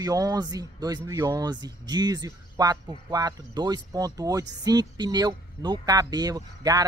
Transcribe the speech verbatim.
onze, dois mil e onze, diesel, quatro por quatro, dois ponto oito, cinco pneus no cabelo, garantido.